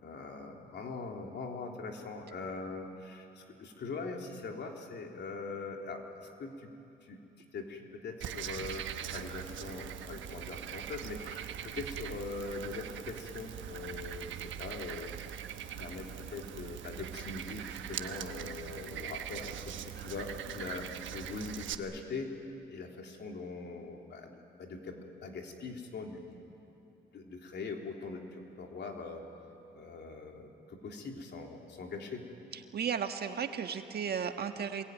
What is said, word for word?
Heu, vraiment vraiment intéressant. Heu, ce que ce que j'aurais aimé aussi savoir, c'est, heu, alors est-ce que tu tu tu t'appuies peut-être sur, heu, enfin les versions, enfin comment dire? Françaises, mais peut-être sur, heu, des applications, heu, je sais pas, heu, qui permettent peut-être de, bah, d'optimiser justement, heu, le rapport entre ce que tu vois, la le volume que tu vas acheter et la façon dont, bah, de bah, de cap pas gaspiller justement du du de de créer autant de Tupperware, heu heu, que possible sans sans gâcher. Oui, alors c'est vrai que j'étais, heu, intéressée